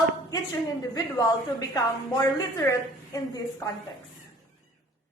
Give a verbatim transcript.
help each individual to become more literate in this context.